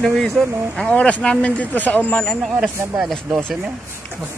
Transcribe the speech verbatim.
Luiso, no? Ang oras namin dito sa Oman, anong oras na ba? alas dose na?